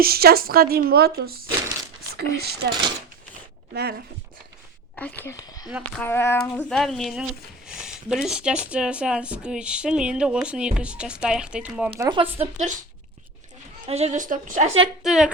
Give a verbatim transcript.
Сейчас قديم واتوس Squish'te. Merhaba. Mына қараңыздар, менің бірінші жаста жасаған Squish'ім, енді осыны екінші жаста аяқтайтын боламыз. Рафат, стоп тұрш. Әжерде стоп тұрш. Әсетті